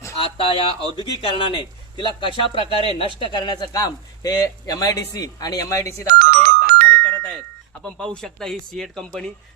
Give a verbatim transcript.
आता या औद्योगिकरणाने तिला कशा प्रकारे नष्ट करण्याचं काम हे एम आय डी सी आणि एम आय डी सीत असलेले हे कारखाने करत आहेत। आपण पाहू शकता ही सिएट कंपनी